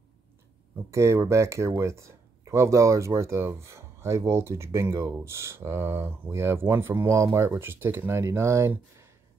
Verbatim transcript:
Okay, we're back here with twelve dollars worth of high voltage bingos. Uh, we have one from Walmart, which is ticket ninety-nine,